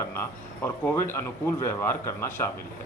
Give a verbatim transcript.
करना और कोविड अनुकूल व्यवहार करना शामिल है।